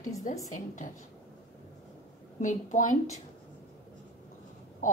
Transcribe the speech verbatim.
It is the center. Midpoint